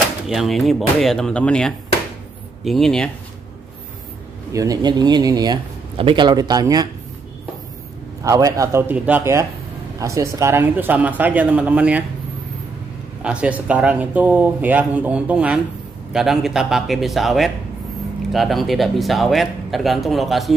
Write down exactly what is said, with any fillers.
Yang ini boleh ya teman-teman ya, dingin ya, unitnya dingin ini ya. Tapi kalau ditanya awet atau tidak ya, A C sekarang itu sama saja teman-teman ya. A C sekarang itu ya untung-untungan, kadang kita pakai bisa awet, kadang tidak bisa awet, tergantung lokasinya.